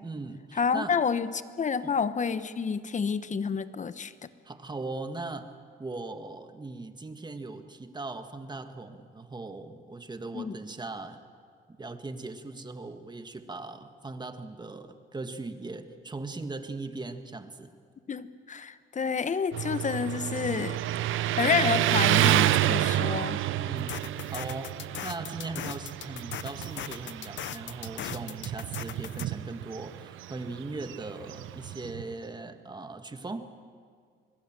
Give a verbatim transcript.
嗯，好，那那我有机会的话，我会去听一听他们的歌曲的。好好哦，那我你今天有提到方大同，然后我觉得我等嗯，下聊天结束之后，我也去把方大同的歌曲也重新的听一遍，这样子。对，因为就真的就是很让人怀念，怎么说？嗯，好哦，那今天很高兴，很高兴可以和你聊天，然后我希望我们下次可以分享更多关于音乐的一些呃曲风。